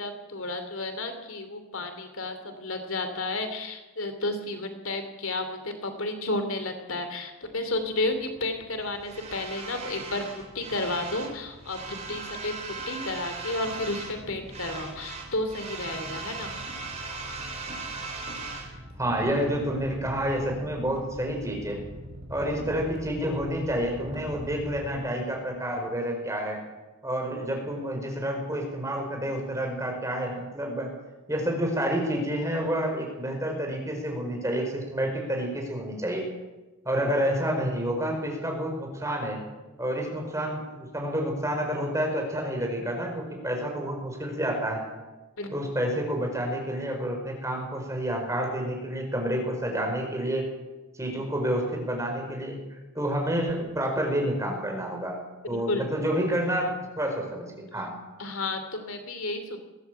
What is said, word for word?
जब थोड़ा जो है ना कि वो पानी का सब लग जाता है तो सीवन टाइप क्या बोलते पपड़ी छोड़ने लगता है। तो मैं सोच रही हूँ कि पेंट करवाने से पहले ना एक बार पुट्टी करवा दूँ और पुट्टी सफ़ेद पुट्टी करा के और फिर उसमें पेंट करवाऊँ तो सही रहेगा, है ना। हाँ, यह जो तुमने कहा यह सच में बहुत सही चीज़ है और इस तरह की चीज़ें होनी चाहिए। तुमने वो देख लेना डाई का प्रकार वगैरह क्या है और जब तुम जिस रंग को इस्तेमाल कर रहे हो उस रंग का क्या है, मतलब यह सब जो सारी चीज़ें हैं वह एक बेहतर तरीके से होनी चाहिए, एक सिस्टमेटिक तरीके से होनी चाहिए। और अगर ऐसा नहीं होगा तो इसका बहुत नुकसान है। और इस नुकसान समझो, नुकसान अगर होता है तो अच्छा नहीं लगेगा ना, क्योंकि पैसा तो बहुत मुश्किल से आता है। तो उस पैसे को बचाने के लिए और अपने काम को सही आकार देने के लिए, कमरे को सजाने के लिए, चीजों को व्यवस्थित बनाने के लिए, तो हमें प्रॉपर वे में काम करना होगा। तो बिल्कुल। मतलब जो भी करना थोड़ा सोच समझ के। हाँ हाँ, तो मैं भी यही सोच